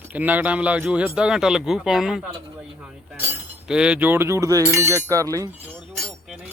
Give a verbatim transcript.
ਕਿੰਨਾ ਕੁ ਟਾਈਮ ਲੱਗ ਜੂ? ਇਹ ਅੱਧਾ ਘੰਟਾ ਲੱਗੂ ਪਾਉਣ ਨੂੰ। ਲੱਗੂਗਾ ਜੀ ਹਾਂ ਜੀ ਟਾਈਮ। ਤੇ ਜੋੜ ਜੂੜ ਦੇਖ ਲਈ, ਚੈੱਕ ਕਰ ਲਈ। ਜੋੜ ਜੂੜ ਓਕੇ ਨੇ,